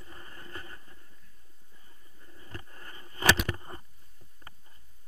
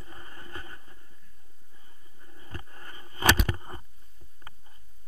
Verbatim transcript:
(no speech)